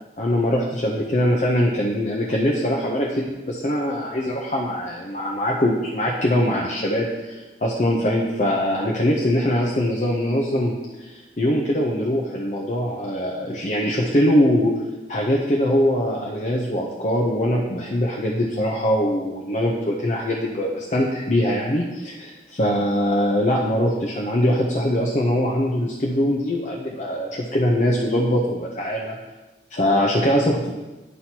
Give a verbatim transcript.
أنا ما رُحتش قبل كده، أنا فعلًا كان أنا كان نفسي أروحها بقى لي كتير، بس أنا عايز أروحها مع مع معاكم معاك كده ومع الشباب أصلًا فاهم، فأنا كان نفسي إن إحنا أصلًا نظ ننظّم يوم كده ونروح الموضوع آآ ش يعني شُفت له حاجات كده هو ألغاز وأفكار وأنا باحب الحاجات دي بصراحة ودماغه بتودينا الحاجات دي ب باستمتع بيها يعني، فلأ ما رُحتش، أنا عندي واحد صاحبي أصلًا هو عنده الescape room دي وقال لي ابقى شوف كده الناس وضبّط وابقى تعالَ، فعشان كده أصلًا كنت